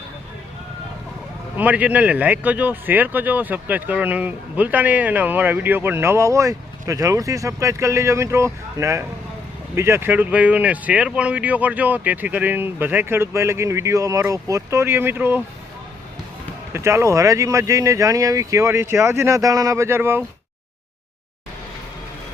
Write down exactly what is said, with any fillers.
અમારી ચેનલને લાઈક કરજો, શેર કરજો, સબસ્ક્રાઈબ કરવાનું ભૂલતા નહીં. અને અમારા વિડીયો પર નવા હોય તો જરૂરથી સબસ્ક્રાઈબ કરી લેજો મિત્રો. અને બીજા ખેડૂત ભાઈઓને શેર પણ વિડીયો કરજો, તેથી કરીને બધા ખેડૂત ભાઈ લગીને વિડીયો અમારો પહોંચતો રહીએ મિત્રો. તો ચાલો હરાજીમાં જઈને જાણી આવી કેવા રહી છે આજના ધાણાના બજાર ભાવ.